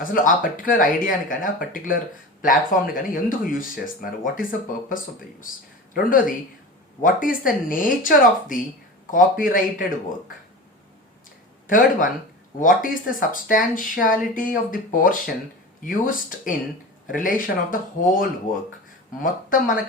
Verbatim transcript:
అసలు ఆ పర్టికులర్ ఐడియాని కానీ ఆ పర్టికులర్ ప్లాట్ఫామ్ని కానీ ఎందుకు యూజ్ చేస్తున్నారు, what is the purpose of the use. రెండోది, what is the nature of the copyrighted work. Third one, what is the సబ్స్టాన్షియాలిటీ of the portion used in relation of the whole work. మొత్తం మన